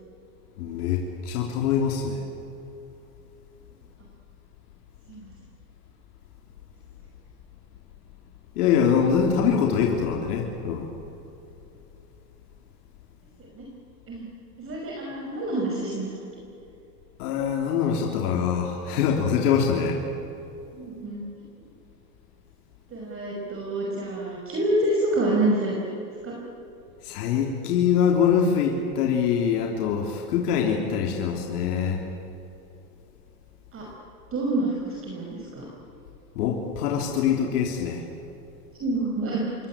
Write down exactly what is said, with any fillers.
めっちゃ頼みますね。いやいや、全然食べることはいいことなんでね。うん。それで、あの、何の話してたっけ？あれ、何の話だったかな。なんか忘れちゃいましたね。じゃあ、えっと、じゃあ、休日とかは何されてるんですか？最近はゴルフ行ったり、あと、服会に行ったりしてますね。あ、どんな服好きなんですか？もっぱらストリート系っすね。うん